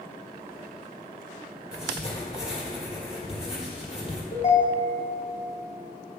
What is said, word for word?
(no speech)